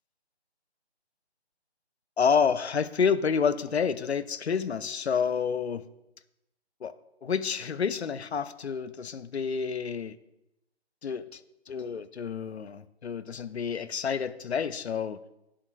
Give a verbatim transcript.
Oh, I feel very well today. Today it's Christmas, so well, which reason I have to doesn't be to to to to doesn't be excited today. So